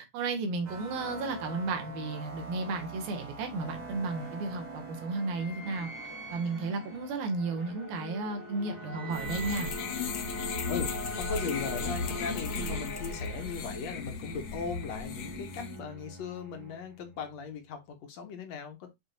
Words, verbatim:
Hôm nay thì mình cũng, ơ, rất là cảm ơn bạn vì được nghe bạn chia sẻ về cách mà bạn cân bằng cái việc học và cuộc sống hàng ngày như thế nào. Và mình thấy là cũng rất là nhiều những cái, ơ, kinh nghiệm được học hỏi ở đây nha. Ừ, không có gì là bạn ơi. Thực ra thì khi mà mình chia sẻ như vậy á, thì mình cũng được ôn lại những cái cách mà ngày xưa mình đã cân bằng lại việc học và cuộc sống như thế nào. Có